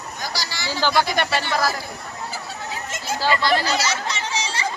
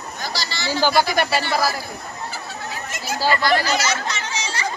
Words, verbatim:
Nindo ba kita pen barada? Nindo ba nindo?